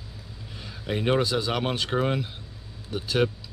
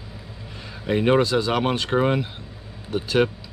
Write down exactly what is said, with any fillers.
And you notice as I'm unscrewing, the tip